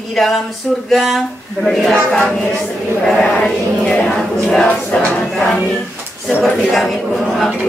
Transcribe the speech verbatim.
di dalam surga. Berilah kami rezeki pada hari ini dan ampunilah kesalahan kami, seperti kami pun mengampuni